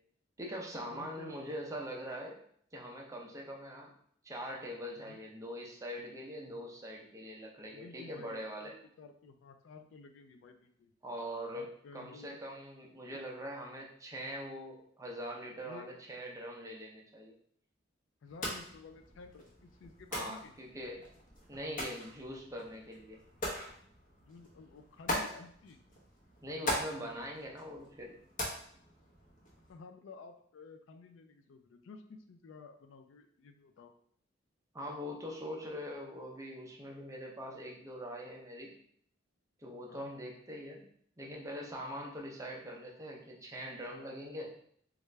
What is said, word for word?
ठीक है, सामान मुझे ऐसा लग रहा है कि हमें कम से कम है ना चार टेबल चाहिए, दो इस साइड के लिए, दो उस साइड के लिए, लकड़ी के, बिल्कुल ठीक है, भाई, बड़े वाले। चार तो चार तो हाँ, चार तो लगेंगे भाई, बिल्कुल। और एक कम से वो, कम मुझे लग रहा है हमें छः वो हजार लीटर भाई, वाले छः ड्रम ले लेने चाहिए। हजार लीटर वाले छह ड्रम किस चीज के, पानी हाँ, के? क्योंकि नहीं, ये जूस करने के लिए। जूस, वो खाली जूस की? नहीं, उसमें बनाएंगे ना वो फिर। अच्छा हाँ, मतलब आप अ, खाली लेने की सोच रहे हो? जूस किस चीज का बनाओगे, ये तो बताओ। हाँ, वो तो सोच रहे हैं, वो अभी उसमें भी मेरे पास एक दो राय है मेरी, तो वो तो हाँ हम देखते ही है। लेकिन पहले सामान तो डिसाइड कर लेते हैं कि छह ड्रम लगेंगे,